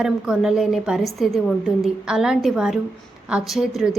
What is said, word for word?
కొనలేని పరిస్థితి ఉంటుంది. అలాంటి వారు అక్షయ తృతీయ